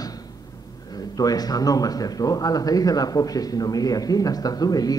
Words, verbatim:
το αισθανόμαστε αυτό, αλλά θα ήθελα απόψε στην ομιλία αυτή να σταθούμε λίγο